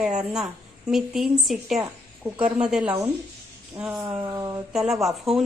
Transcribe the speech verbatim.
यांना मी तीन शिट्ट्या कुकरमध्ये लावून त्याला वाफवून